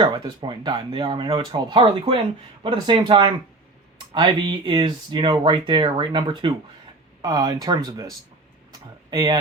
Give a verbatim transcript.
at this point in time. The arm, I know it's called Harley Quinn, but at the same time, Ivy is, you know, right there, right number two uh, in terms of this. And